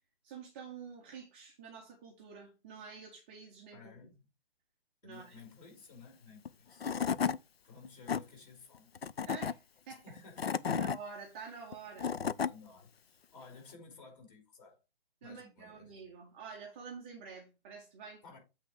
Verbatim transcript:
Somos tão ricos na nossa cultura, não há em outros países nem é. por, não é? Nem por isso, né? Nem por isso. Pronto, chegou, fiquei cheio de fome. Está na hora, está na hora. Está na hora. Olha, gostei muito de falar contigo, Rosário. Também que é um amigo. Olha, falamos em breve, parece-te bem? Está bem.